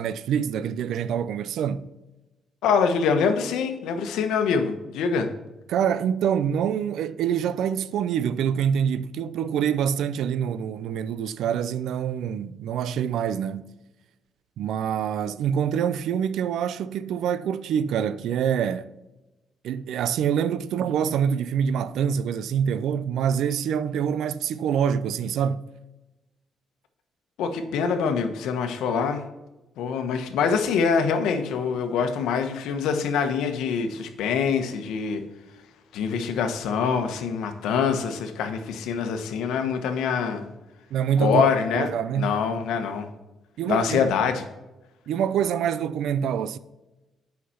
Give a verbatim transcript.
Netflix, daquele dia que a gente tava conversando? Fala, Juliano. Lembro sim, lembro sim, meu amigo. Diga. Cara, então, não, e- ele já está indisponível, pelo que eu entendi, porque eu procurei bastante ali no, no, no menu dos caras e não, não achei mais, né? Mas encontrei um filme que eu acho que tu vai curtir, cara, que é, ele- é assim, eu lembro que tu não gosta muito de filme de matança, coisa assim, terror, mas esse é um terror mais psicológico, assim, sabe? Pô, que pena, meu amigo, que você não achou lá. Pô, mas, mas assim, é realmente, eu, eu gosto mais de filmes assim na linha de suspense, de, de investigação, assim, matança, essas carnificinas assim, não é muito a minha Não é muita tua gore, praia já, né? né? Não, né, não. E Dá uma, e, ansiedade. e uma coisa mais documental, assim.